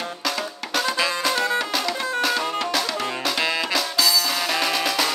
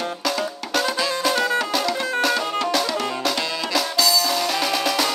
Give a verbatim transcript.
(no speech)